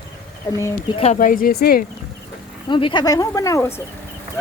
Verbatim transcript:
અને ભીખાભાઈ જે છે, હું ભીખાભાઈ શું બનાવો છો?